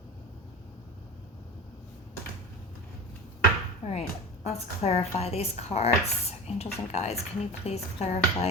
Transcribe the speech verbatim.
All right, let's clarify these cards. Angels and guides, can you please clarify